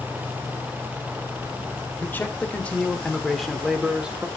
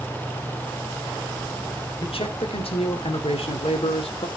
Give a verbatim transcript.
We check the continual emigration of laborers.